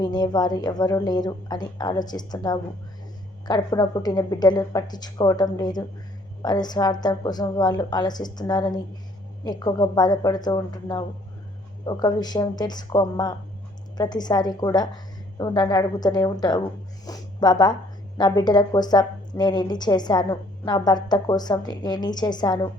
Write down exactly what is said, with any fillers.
వినేవారు ఎవరూ లేరు అని ఆలోచిస్తున్నావు. కడుపున పుట్టిన బిడ్డలు పట్టించుకోవటం లేదు. వారి స్వార్థం కోసం వాళ్ళు ఆలోచిస్తున్నారని ఎక్కువగా బాధపడుతూ ఉంటున్నావు. ఒక విషయం తెలుసుకో అమ్మా, ప్రతిసారి కూడా నువ్వు నన్ను అడుగుతూనే ఉంటావు, బాబా నా బిడ్డల కోసం నేను ఎన్ని చేశాను, నా భర్త కోసం నేను చేశాను,